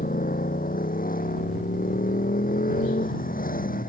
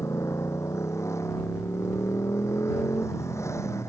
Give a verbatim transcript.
(no speech)